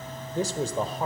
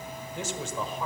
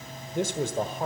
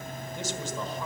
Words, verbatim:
This was the heart